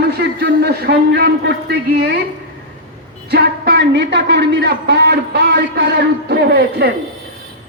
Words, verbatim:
মানুষের জন্য সংগ্রাম করতে গিয়ে জাটপার নেতাকর্মীরা বারবার কারারুদ্ধ হয়েছেন।